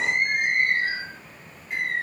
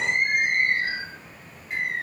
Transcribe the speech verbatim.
(no speech)